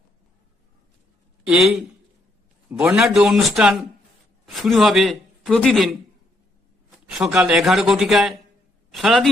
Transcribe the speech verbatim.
এই বর্ণাঢ্য অনুষ্ঠান শুরু হবে প্রতিদিন সকাল এগারো ঘটিকায়। সারাদিন